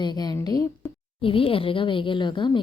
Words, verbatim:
వేగాయండి. ఇవి ఎర్రగా వేగేలోగా